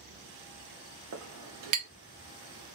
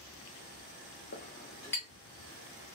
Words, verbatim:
(no speech)